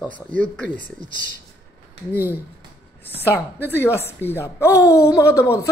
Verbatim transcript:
どうぞ、ゆっくりですよ。いち、に、さん。で、次はスピードアップ。おー、うまかった、うまかった。